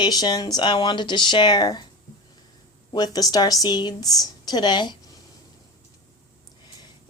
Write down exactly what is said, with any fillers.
I wanted to share with the star seeds today.